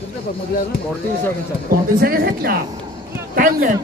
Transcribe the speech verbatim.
Cortin sa akin sa. Cortin sa akin sa. Time left.